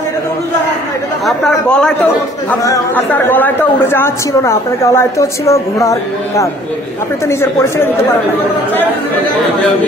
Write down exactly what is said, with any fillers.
আপনার গলায় তো আপনার গলায় তো উড়োজাহাজ ছিল না, আপনার গলায় তো ছিল ঘোড়ার গান। আপনি তো নিজের পরিচয় দিতে পারেন না।